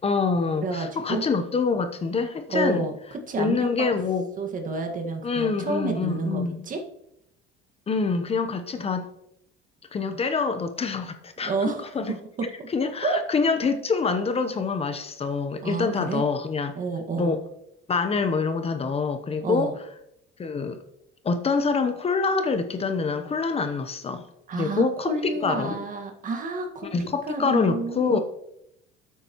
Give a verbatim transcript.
어. 그래 어 같이 가지고 놔둔 것 같은데? 하여튼 어 그치. 넣는 게 뭐 압력밥솥에 넣어야 되면 그냥 처음에 넣는 음음음음. 거겠지? 음 그냥 같이 다 그냥 때려 넣었던 것 같아 다 어. 한꺼번에. 그냥 그냥 대충 만들어도 정말 맛있어. 아 일단 다 그래? 넣어 그냥. 어어. 뭐 마늘 뭐 이런 거 다 넣어. 그리고 어. 그 어떤 사람은 콜라를 넣기도 하는데 나는 콜라는 안 넣었어. 아 그리고 커피가루. 콜라. 아 음 커피가루 커피가루. 넣고